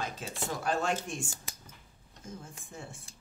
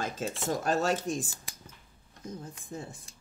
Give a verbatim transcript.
like it. So I like these. Ooh, what's this?